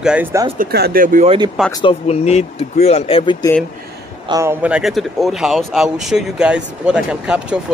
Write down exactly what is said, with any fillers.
Guys, that's the car there. We already packed stuff we need, the grill and everything. Um, when I get to the old house, I will show you guys what I can capture for